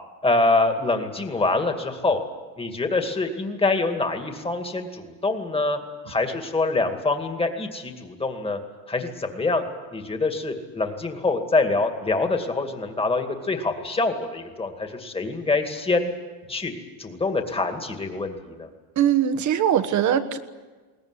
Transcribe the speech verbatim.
呃，冷静完了之后，你觉得是应该由哪一方先主动呢？还是说两方应该一起主动呢？还是怎么样？你觉得是冷静后再聊聊的时候是能达到一个最好的效果的一个状态？是谁应该先去主动的谈起这个问题呢？嗯，其实我觉得